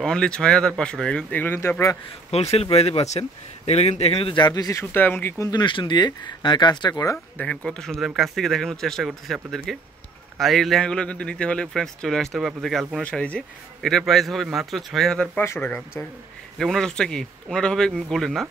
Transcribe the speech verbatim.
Only ছয় হাজার পাঁচশো টাকা। এগুলো কিন্তু আপনারা হোলসেল প্রাইসে পাচ্ছেন। এগুলো কিন্তু এখানে কিন্তু জারদোসি সুতা এমনকি কুন্দন স্টোন দিয়ে কাজটা করা, দেখেন কত সুন্দর। আমি কাছ থেকে দেখানোর চেষ্টা করতেছি আপনাদেরকে। আর এই লেহেঙ্গাগুলো কিন্তু নিতে হলে ফ্রেন্ডস চলে আসতে হবে আপনাদেরকে আলপনা শাড়িজে। এটার প্রাইস হবে মাত্র ছয় হাজার পাঁচশো টাকা। এটা ওনার রোজটা কি ওনারা হবে গোল্ডেন না,